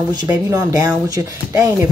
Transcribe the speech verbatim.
with you, baby. You know I'm down with you. They ain't never